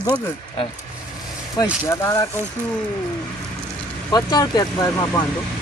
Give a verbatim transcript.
bug પૈસા તારા કહું છું પચાસ રૂપિયા માં બાંધો